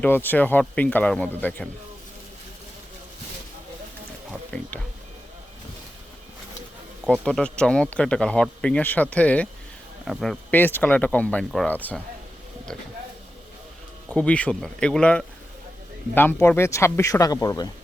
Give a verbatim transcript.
এটা হচ্ছে hot pink কালারের মধ্যে, দেখেন হট পিঙ্কটা কতটা চমৎকার একটা কালার। হট পিঙ্কের সাথে আপনার পেস্ট কালারটা কম্বাইন করা আছে, দেখেন খুবই সুন্দর। এগুলার দাম পড়বে ছাব্বিশশো টাকা পড়বে।